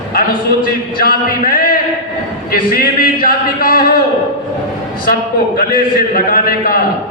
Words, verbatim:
अनुसूचित जाति में किसी भी जाति का हो, सबको गले से लगाने का